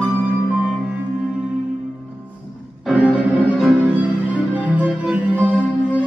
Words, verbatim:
(no speech)